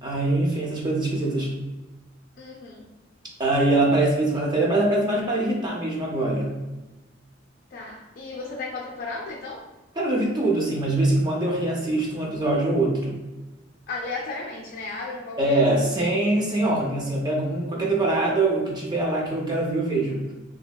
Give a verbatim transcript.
Aí, enfim, essas coisas esquisitas. Aí ela aparece de vez em quando na série, mas aparece mais pra irritar mesmo agora. Tá. E você tá em qual temporada, então? Cara, eu já vi tudo, assim, mas de vez em quando eu reassisto um episódio ou outro. Aleatoriamente, né? Abre um pouquinho. É, sem, sem ordem, assim, eu pego um- qualquer temporada, o que tiver lá que eu quero ver, eu vejo.